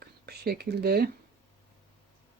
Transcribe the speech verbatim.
Bu şekilde